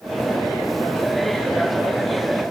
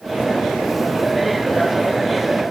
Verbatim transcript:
(no speech)